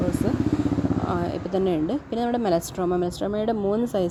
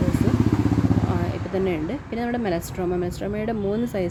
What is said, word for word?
Rose ഇപ്പോൾ തന്നെ ഉണ്ട്. പിന്നെ നമ്മുടെ മെലസ്ട്രോമ മെലസ്ട്രോമയുടെ മൂന്ന് സൈസ്